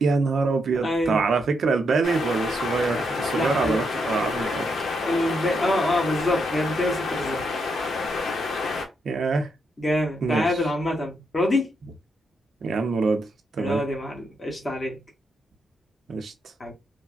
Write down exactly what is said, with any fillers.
يا نهار ابيض. طب ايوه. على فكرة البالغ ولا الصغير؟ الصغير لا على ال... وش اه على فكرة. الب... اه اه بالظبط، هي مئتين وستة بالظبط. ياه. جامد، تعادل ماشي. عامة. راضي؟ يا عم راضي تمام. راضي يا معلم، قشطة عليك. قشطة.